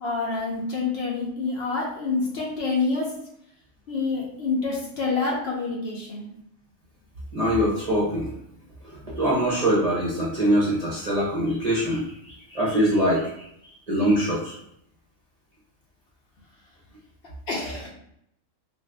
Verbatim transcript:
or instantaneous or instantaneous eh, interstellar communication. Now you're talking. Though I'm not sure about instantaneous interstellar communication, that feels like a long shot.